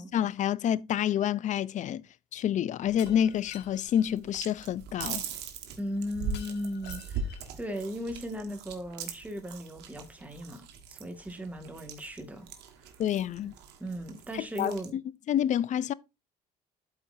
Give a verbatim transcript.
上了还要再搭一万块钱去旅游，而且那个时候兴趣不是很高。嗯，对，因为现在那个去日本旅游比较便宜嘛，所以其实蛮多人去的。对呀，嗯，但它主要是又是在那边花销